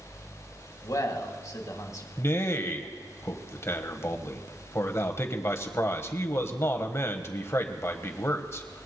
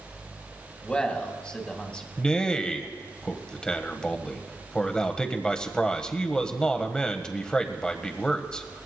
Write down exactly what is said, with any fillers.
Well, said the huntsman. Nay, quoth the tanner boldly, for, though taken by surprise, he was not a man to be frightened by big words.